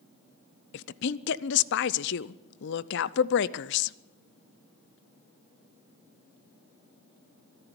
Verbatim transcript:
If the pink kitten despises you, look out for breakers.